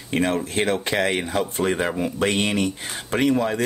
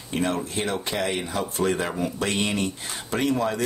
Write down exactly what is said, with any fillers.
you know, hit okay, and hopefully there won't be any. But anyway,